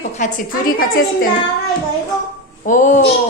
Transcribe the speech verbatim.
같이 둘이 같이 했을 때는 이거 이거 오